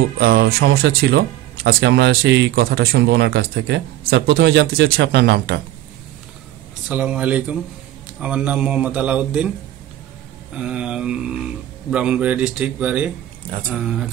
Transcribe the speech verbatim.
সমস্যা ছিল, আজকে আমরা সেই কথাটা শুনবো ওনার কাছ থেকে। স্যার, প্রথমে জানতে চাচ্ছি আপনার নামটা। আসসালামু আলাইকুম, আমার নাম মোহাম্মদ আলাউদ্দিন, ব্রাহ্মণবাড়িয়া ডিস্ট্রিক্ট বাড়ি। আচ্ছা।